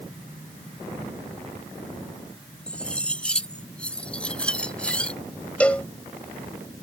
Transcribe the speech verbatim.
(no speech)